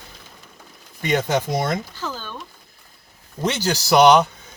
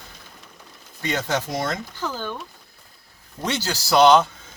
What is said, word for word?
B F F Lauren. Hello. We just saw